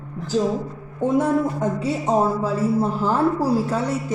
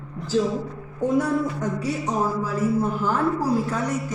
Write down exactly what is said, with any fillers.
ਜੋ ਉਹਨਾਂ ਨੂੰ ਅੱਗੇ ਆਉਣ ਵਾਲੀ ਮਹਾਨ ਭੂਮਿਕਾ ਲਈ